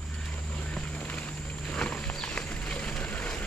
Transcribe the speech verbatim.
(no speech)